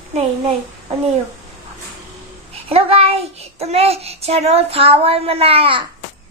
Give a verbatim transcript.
नहीं नहीं नहीं हो। हेलो गाइस, तो मैं चनोल फावर बनाया।